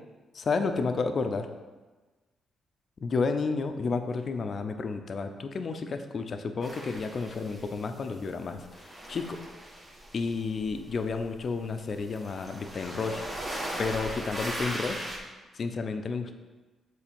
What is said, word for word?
¿Sabes lo que me acabo de acordar? Yo de niño, yo me acuerdo que mi mamá me preguntaba, ¿tú qué música escuchas? Supongo que quería conocerme un poco más cuando yo era más chico. Y yo veía mucho una serie llamada Big Time Rush. Pero quitando Big Time Rush, sinceramente me gustó.